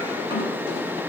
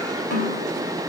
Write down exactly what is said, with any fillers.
(no speech)